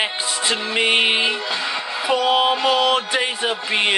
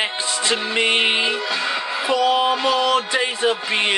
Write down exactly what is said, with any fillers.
next to me. Four more days of being